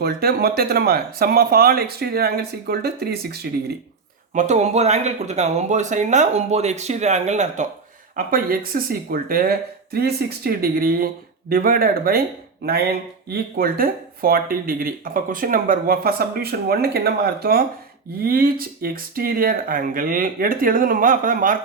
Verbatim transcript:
Equal to மொத்தம் எத்தனை some of all exterior angles equal to three sixty degree. மொத்தம் ஒம்பது ஆங்கிள் கொடுத்துருக்காங்க. ஒம்பது சைடுனா ஒம்பது எக்ஸ்டீரியர் ஆங்கிள்னு அர்த்தம். அப்போ X is equal to three sixty degree divided by nine equal to forty degree. அப்போ கொஸ்டின் நம்பர் ஃபர்ஸ்ட் சப்டிவிஷன் ஒன்னுக்கு என்னமா அர்த்தம்? ஈச் எக்ஸ்டீரியர் ஆங்கிள் எடுத்து எழுதணுமா? அப்போ தான் மார்க்